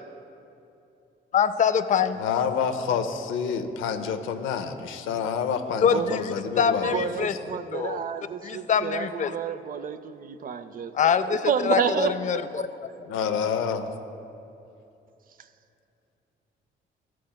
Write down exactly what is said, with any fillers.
من صد و پنج. هر وقت خواستید پنجاه تا نه بیشتر، هر وقت پنجاه تا دویستم نمیفرستیم تو دویستم نمیفرستیم بالای تو میگی پنجاه ارزش ترک داری میاری. آره